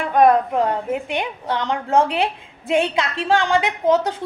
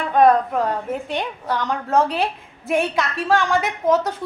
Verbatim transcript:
এতে আমার ব্লগে যে এই কাকিমা আমাদের কত